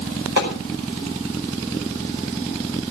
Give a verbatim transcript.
(no speech)